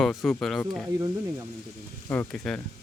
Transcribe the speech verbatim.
ఓ super. Okay, ఈ రెండు నేను గమనించాను. Okay sir.